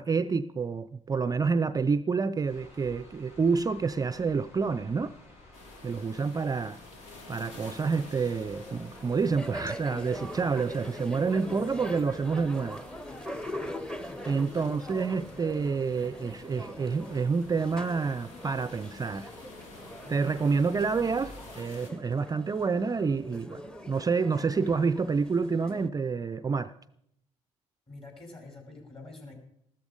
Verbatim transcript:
ético, por lo menos en la película, que, que, que uso que se hace de los clones, ¿no? Que los usan para, para cosas, este, como, como dicen, pues, o sea, desechables. O sea, si se mueren no importa porque lo hacemos de nuevo. Entonces, este, es, es, es, es un tema para pensar. Te recomiendo que la veas, es, es bastante buena y, y bueno, no sé, no sé si tú has visto película últimamente, Omar. Mira que esa, esa película me suena